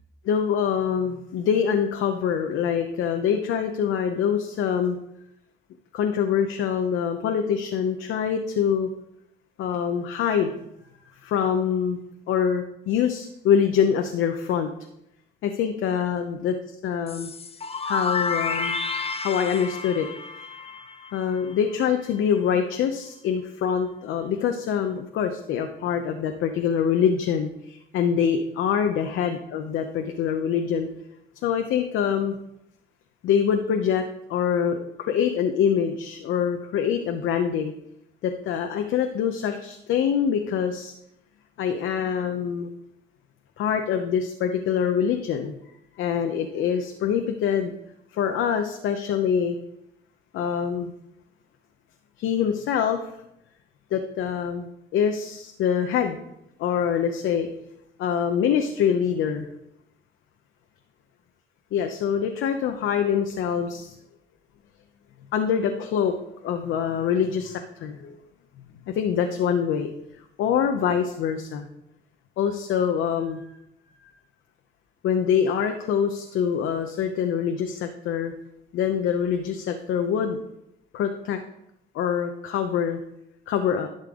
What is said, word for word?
The um they uncover, like uh, they try to hide those um, controversial uh, politician try to um, hide from or use religion as their front. I think uh, that's um, how um, how I understood it. Uh, they try to be righteous in front uh, because um, of course they are part of that particular religion and they are the head of that particular religion. So I think um, they would project or create an image or create a branding that uh, I cannot do such thing because I am part of this particular religion and it is prohibited for us, especially um, he himself that um, is the head or let's say a ministry leader. Yeah, so they try to hide themselves under the cloak of a religious sector. I think that's one way, or vice versa. Also, um, when they are close to a certain religious sector, then the religious sector would protect or cover cover up